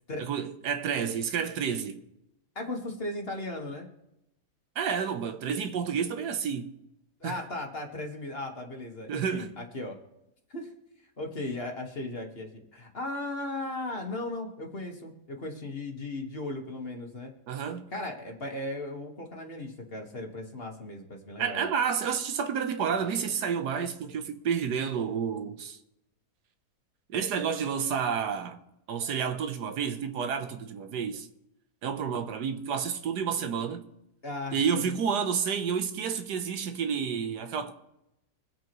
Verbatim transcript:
É, Tre- co- é treze, escreve treze. É como se fosse treze em italiano, né? É, não, treze em português também é assim. Ah, tá, tá, treze mil. Ah, tá, beleza. Enfim, aqui, ó. Ok, a- achei já aqui, achei. Ah, não, não, eu conheço. Eu conheço sim, de, de, de olho, pelo menos, né? Aham. Cara, é, pa- é- eu vou colocar na minha lista, cara. Sério, parece massa mesmo, parece bem É, é legal. massa. Eu assisti essa primeira temporada, nem sei se saiu mais, porque eu fico perdendo os. Esse negócio de lançar um seriado todo de uma vez, a temporada toda de uma vez, é um problema pra mim, porque eu assisto tudo em uma semana. E Ah, aí eu fico sim. um ano sem, e eu esqueço que existe aquele, aquela